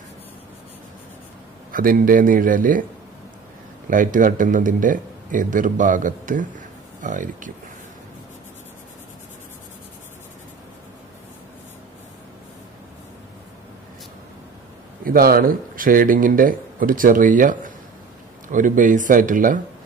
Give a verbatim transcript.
അതിൻ്റെ നിഴല് ലൈറ്റ് തട്ടുന്നതിൻ്റെ എതിർഭാഗത്ത് ആയിരിക്കും. ഇതാണ് ഷെയ്ഡിങ്ങിന്റെ ഒരു ചെറിയ ഒരു ബേസ് ആയിട്ടുള്ള